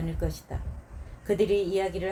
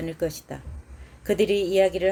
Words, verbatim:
않을 것이다. 그들이 이야기를